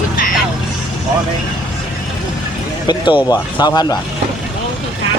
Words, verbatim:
เป็นโตบ่สามพันบาท